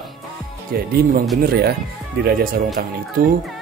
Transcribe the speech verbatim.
Jadi memang benar ya, di Raja Sarung Tangan itu